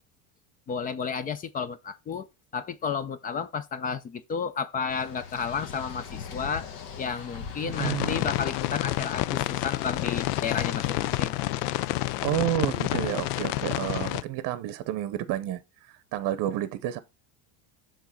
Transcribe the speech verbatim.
Boleh-boleh aja sih kalau menurut aku. Tapi kalau menurut abang pas tanggal segitu apa nggak kehalang sama mahasiswa yang mungkin nanti bakal ikutan acara Agustusan bang di daerahnya masing-masing. Oh gitu ya, oke oke. Eh, mungkin kita ambil satu minggu ke depannya, tanggal dua puluh tiga